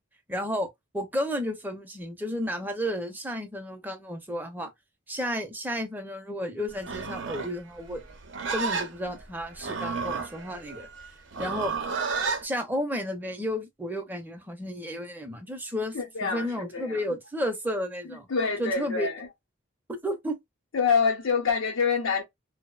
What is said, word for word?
然后我根本就分不清，就是哪怕这个人上一分钟刚跟我说完话，下下一分钟如果又在街上偶遇的话，我根本就不知道他是刚跟我说话那个人。然后像欧美那边又我又感觉好像也有点忙，就除了除非那种特别有特色的那种，对，就特别对，我就感觉这边男